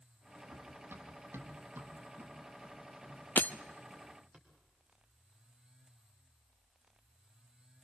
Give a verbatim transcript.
(no speech)